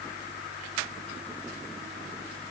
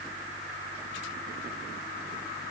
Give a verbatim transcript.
(no speech)